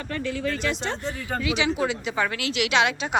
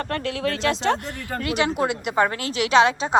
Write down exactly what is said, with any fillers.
আপনার ডেলিভারি চার্জটা রিটার্ন করে দিতে পারবেন। এই যে এটা আরেকটা